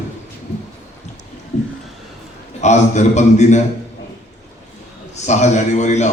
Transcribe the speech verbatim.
आज दर्पण दिन सहा जानेवारीला